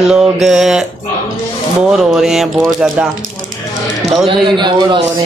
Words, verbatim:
लोग बोर हो रहे हैं बहुत ज़्यादा, दाऊद भाई भी बोर हो रहे हैं।